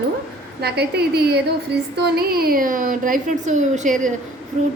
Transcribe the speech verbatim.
నాకైతే ఇది ఏదో ఫ్రిడ్జ్తోని డ్రై ఫ్రూట్స్ షేర్ ఫ్రూట్